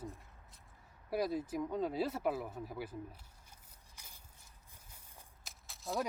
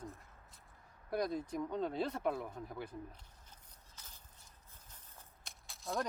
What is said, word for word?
그래가지고 지금 오늘은 여섯 발로 한번 해보겠습니다. 아, 그래.